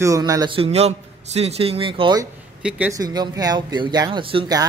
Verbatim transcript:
Tường này là sườn nhôm, xuyên xuyên nguyên khối, thiết kế sườn nhôm theo kiểu dáng là xương cá.